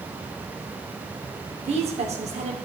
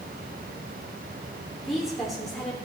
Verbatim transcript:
These vessels had a